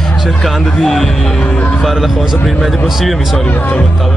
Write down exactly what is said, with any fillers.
cercando di, di fare la cosa per il meglio possibile, mi sono rivolto all'ottavo.